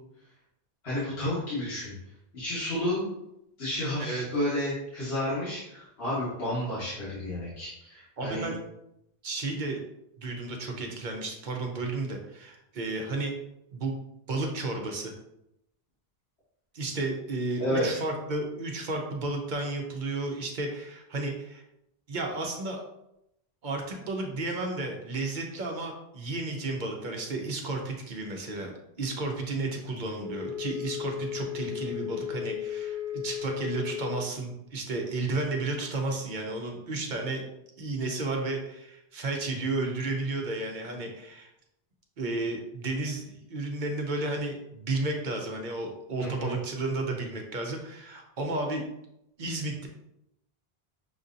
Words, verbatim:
Hani bu tavuk gibi düşün. İçi sulu, dışı hafif Evet. böyle kızarmış. Abi bambaşka bir yemek. Abi Hani ben şeyi de duyduğumda çok etkilenmiştim. Pardon böldüm de. Ee, hani bu balık çorbası. İşte e, üç evet. farklı üç farklı balıktan yapılıyor. İşte hani ya aslında artık balık diyemem de lezzetli ama yiyemeyeceğim balıklar. İşte iskorpit gibi mesela. İskorpitin eti kullanılıyor ki iskorpit çok tehlikeli bir balık. Hani çıplak elle tutamazsın. İşte eldivenle bile tutamazsın yani. Onun üç tane iğnesi var ve felç ediyor, öldürebiliyor da yani. Hani e, deniz ürünlerini böyle hani bilmek lazım. Hani o Hı olta hı. balıkçılığında da bilmek lazım. Ama abi İzmit